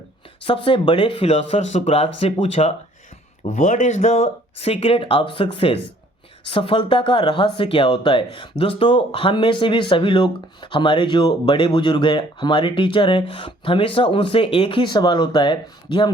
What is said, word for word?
सबसे बड़े फिलोसोफर सुकरात से पूछा, what is the secret of success? सफलता का रहस्य क्या होता है? दोस्तों, हम में से भी सभी लोग, हमारे जो बड़े बुजुर्ग हैं, हमारे टीचर हैं, हमेशा उनसे एक ही सवाल होता है कि हम